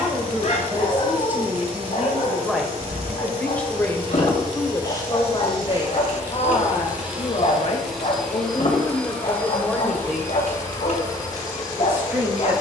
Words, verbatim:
I will do it, but it seems to me if you lean to the right, you could reach the ring, do it shoulder and base. Ah, you're all right. And lean a little more neatly. String